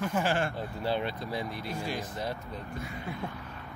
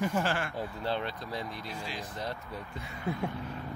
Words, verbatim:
I do not recommend eating any of that, but